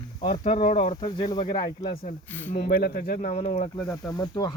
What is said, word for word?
Arthur road, Arthur gel वगैरे ऐकलं असेल, मुंबईला त्याच्याच नावानं ओळखलं जातं. मग तो